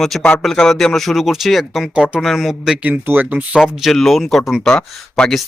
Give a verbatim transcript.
হচ্ছে purple colour দিয়ে আমরা শুরু করছি, একদম কটনের মধ্যে কিন্তু একদম সফট যে লোন কটনটা পাকিস্তান